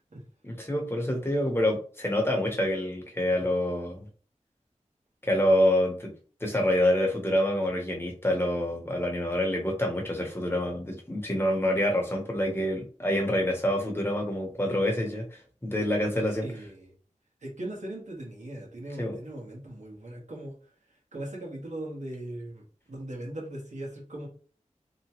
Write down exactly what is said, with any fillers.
Sí, pues, por eso te digo, pero se nota mucho que, el, que a los que a los de- desarrolladores de Futurama, como a los guionistas, a los, a los animadores, les gusta mucho hacer Futurama. De hecho, si no, no habría razón por la que hayan regresado a Futurama como cuatro veces ya de la cancelación. Sí. Es que es una serie entretenida, Sí, tiene, po. tiene momentos muy buenos. Es como, como ese capítulo donde, donde Bender decide hacer como